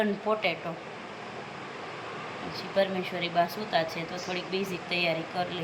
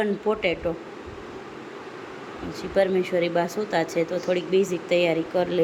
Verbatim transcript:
Potato. પછી પરમેશ્વરી બા સૂતા છે તો થોડીક બેઝિક તૈયારી કરી લે.